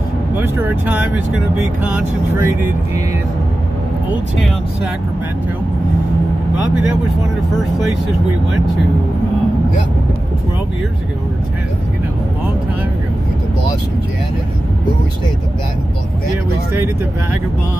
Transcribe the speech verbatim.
Most of our time is going to be concentrated in Old Town Sacramento. Bobby, that was one of the first places we went to uh, yeah. twelve years ago or ten, yeah. you know, a long time ago. With the Boston Janet. Where we stayed, the Vagabond. Yeah, we stayed at the Vagabond.